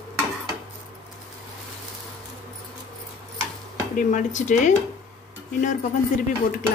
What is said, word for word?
இப்படி மடிச்சிட்டு இன்னொரு பக்கம் திருப்பி போட்டுக்கலாம்.